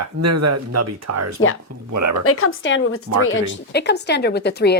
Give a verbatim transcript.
And they're the nubby tires. Yeah. Whatever. It comes standard with three inch. It comes standard with the three inch.